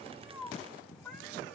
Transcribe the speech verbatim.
(no speech)